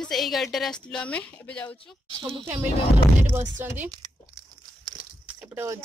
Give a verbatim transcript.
से यही गाड़ी आसलु आम ए जाऊँ सब फैमिली मेम्बर बस